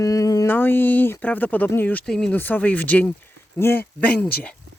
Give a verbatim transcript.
No i prawdopodobnie już tej minusowej w dzień nie będzie.